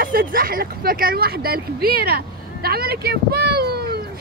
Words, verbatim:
تزحلق فكان واحدة الكبيرة تعمل كيف